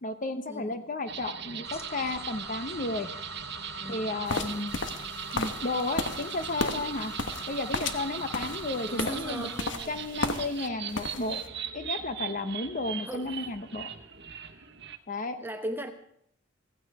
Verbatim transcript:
đầu tiên sẽ phải lên kế hoạch chọn top ca tầm tám người. Thì uh, đồ ấy, tính sơ sơ thôi hả? Bây giờ tính sơ sơ nếu mà tám người thì một trăm năm mươi ngàn một bộ. Ít nhất là phải làm mướn đồ một trăm năm mươi ngàn một bộ. Đấy. Là tính cả